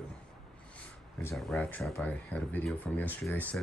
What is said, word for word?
There's that rat trap I had a video from yesterday. Set